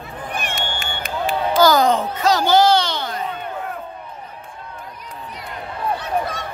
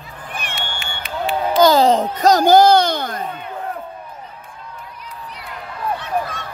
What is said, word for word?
Oh, come on!